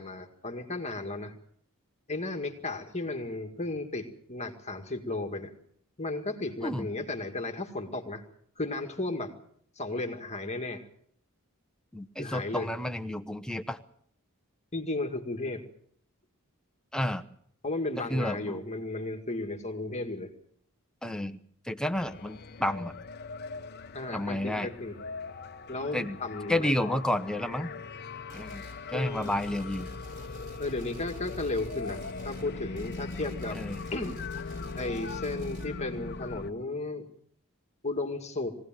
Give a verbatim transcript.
มาตอนนี้ก็นานแล้วนะไอ้หน้าเมกะที่มันเพิ่งติดหนักสามสิบโลไปเนี่ยมันก็ติดมาถึงอย่างเงี้ยแต่ไหนแต่ไรถ้าฝนตกนะคือน้ำท่วมแบบสองเลนหายแน่ๆไอ้สดตรงนั้นมันยังอยู่กรุงเทพปะจริงๆมันคือกรุงเทพอ่าเพราะมันเป็นบางนาอยู่มันมันยังคืออยู่ในโซนกรุงเทพอยู่เลยเออแต่ก็นั่นแหละมันต่ำอ่ะทำไงได้แล้วก็ดีกว่าเมื่อก่อนเยอะแล้วมั้งก็ยังระบายเร็วอยู่เออเดี๋ยวนี้ก็ก็เร็วขึ้นนะถ้าพูดถึงถ้าเทียบกับไอ้เส้นที่เป็นถนนอุดมสุข